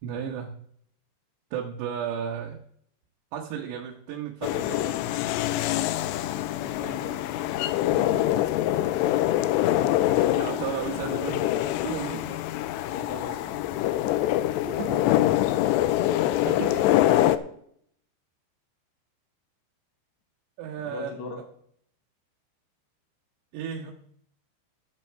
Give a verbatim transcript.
ده ايه ده؟ طب آه، حذف الإجابتين نتفرج إجابة. إجابة مثلا وخلاص. دلوقتي دورك. آه، ايه